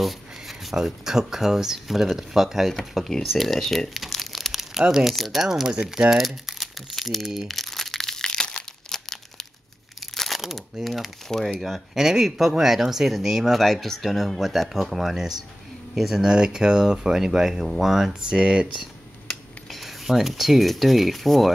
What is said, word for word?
all the cocos, whatever the fuck, how the fuck you say that shit. Okay, so that one was a dud. Let's see. Ooh, leading off a Porygon. And every Pokemon I don't say the name of, I just don't know what that Pokemon is. Here's another code for anybody who wants it. One, two, three, four.